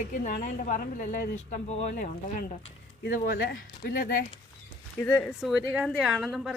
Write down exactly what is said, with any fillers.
വയ്ക്കുന്നതാണ്. എൻ്റെ പറമ്പിലെല്ലാം ഇത് ഇഷ്ടം പോലെ ഉണ്ട് കണ്ടോ ഇതുപോലെ. പിന്നെ അതെ ഇത് സൂര്യകാന്തി ആണെന്നും പറ